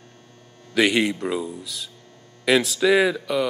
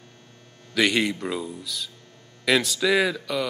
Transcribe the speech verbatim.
the Hebrews, instead of